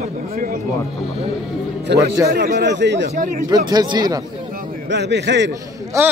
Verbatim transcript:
تبارك الله. والشارع بنا زينة بنت هزينة بخير.